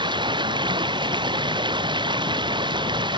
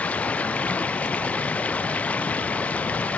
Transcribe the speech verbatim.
(no speech)